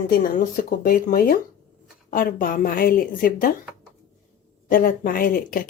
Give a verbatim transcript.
عندنا نص كوبايه ميه، اربع معالق زبده، ثلاث معالق كاكاو،